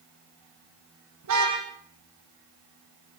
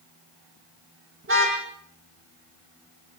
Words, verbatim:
(no speech)